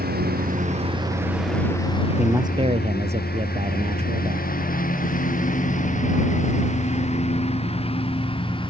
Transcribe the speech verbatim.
He must bury him as if he had died a natural death.